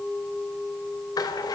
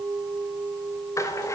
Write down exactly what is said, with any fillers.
(no speech)